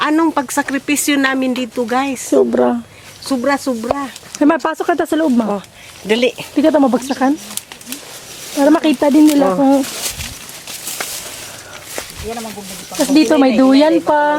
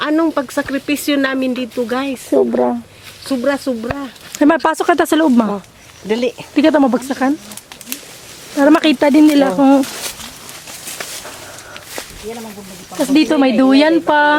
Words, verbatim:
anong pagsakripisyo namin dito, guys. Sobra. Sobra, sobra. Ay, mapasok ka ta sa loob, ma. Oh, dali. Hindi ka ta mabagsakan? Para makita din nila oh. kung... Tapos dito may duyan pa.